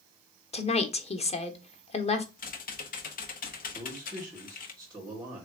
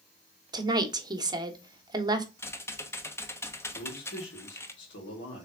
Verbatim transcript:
"Tonight," he said, and left... Those fishes still alive.